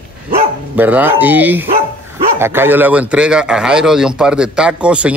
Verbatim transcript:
¿verdad? Y acá yo le hago entrega a Jairo de un par de tacos, señor.